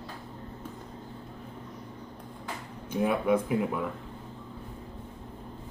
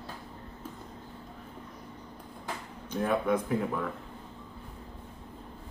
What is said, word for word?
Yep, that's peanut butter.